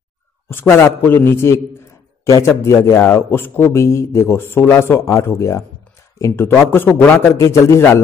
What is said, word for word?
उसके बाद आपको जो नीचे एक कैचअप दिया गया उसको भी देखो सोलह सौ आठ हो गया इंटू, तो आपको इसको गुणा करके जल्दी से डालना